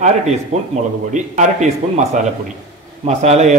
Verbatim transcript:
അര ടീസ്പൂൺ മുളക് പൊടി, അര ടീസ്പൂൺ മസാലപ്പൊടി. മസാല